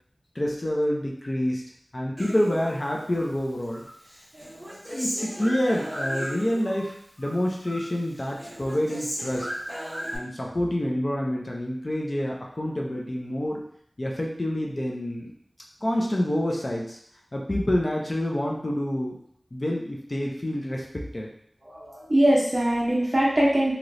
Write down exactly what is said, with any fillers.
stress level decreased, and people were happier overall. It's a clear uh, real life demonstration that's providing trust and supportive environments and encourage uh, accountability more effectively than constant oversights. Uh, people naturally want to do well if they feel respected. Yes, and in fact, I can